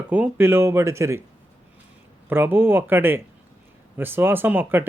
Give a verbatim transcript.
పిలువబడితిరి. ప్రభువు ఒక్కడే, విశ్వాసం ఒక్కటే.